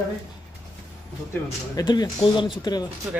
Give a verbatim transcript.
ਇੱਧਰ ਵੀ ਕੋਈ ਗੱਲ ਨਹੀਂ ਸੁਤਰਿਆ ਦਾ